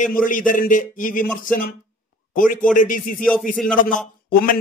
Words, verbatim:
മുരളീധരന്റെ ഈ വിമർശനം കോഴിക്കോട് ഡി സി സി ഓഫീസിൽ നടന്ന ഉമ്മൻ